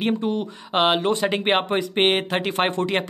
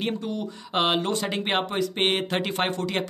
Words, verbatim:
medium to low setting पे आप इस पे थर्टी फाइव फोर्टी